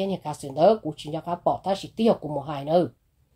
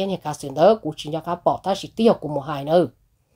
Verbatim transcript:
nhà cá sườn đó cụ chỉ nhà cá bỏ ta chỉ tiêu của một hai nữa